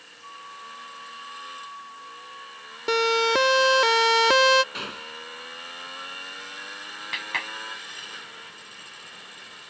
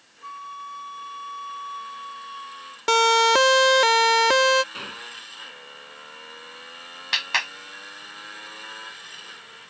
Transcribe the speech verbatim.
(no speech)